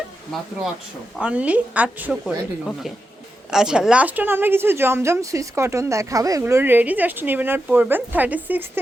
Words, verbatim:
মাত্র আটশো, অনলি আটশো করে। ওকে আচ্ছা, লাস্ট অন আমরা কিছু জমজম সুইস কটন দেখাবো, এগুলো রেডি জাস্ট নেবেন আর পরবেন। Thirty six